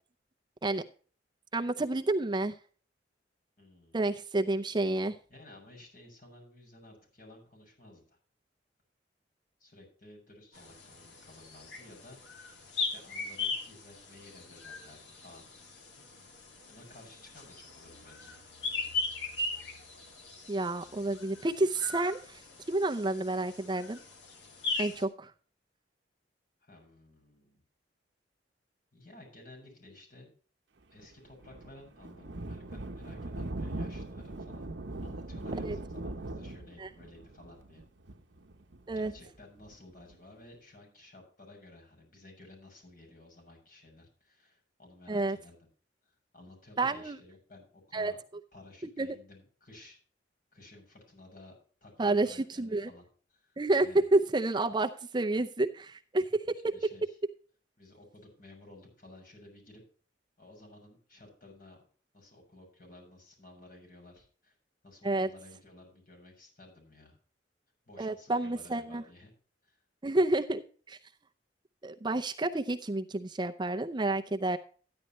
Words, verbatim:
Yani anlatabildim mi Hmm. demek istediğim şeyi? Yani ama işte insanlar bu yüzden artık yalan konuşmazdı. Sürekli dürüst olmak zorunda kalırlardı ya da işte anıları gizletmeyi reddederlerdi falan. Buna karşı çıkan da çok az bence. Ya olabilir. Peki sen kimin anılarını merak ederdin en çok? Hmm. Ya genellikle işte eski toprakların anılarını Amerika'nın merak ederdim ya yaşlıların falan. Anlatıyorlar ya bizim Evet. zamanımızda şöyleydi böyleydi falan diye. Evet. Gerçekten nasıldı acaba ve şu anki şartlara göre hani bize göre nasıl geliyor o zamanki şeyler. Onu merak Evet. ederdim. Anlatıyorlar ya Ben işte yok ben okula evet bu. paraşütle indim kış kışın fırtınada takıldım Paraşüt yelkenle mü? falan. Aynen. Senin abartı seviyesi. İşte şey biz okuduk memur olduk falan şöyle bir girip o zamanın şartlarına nasıl okul okuyorlar, nasıl sınavlara giriyorlar, nasıl okullara Evet. gidiyorlar bir görmek isterdim ya. Boşa Evet ben sıkıyorlar acaba mesela diye. başka peki kiminkini şey yapardın merak eder.